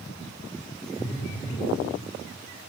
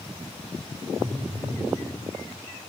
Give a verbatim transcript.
(no speech)